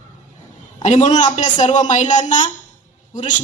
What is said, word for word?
आणि म्हणून आपल्या सर्व महिलांना पुरुष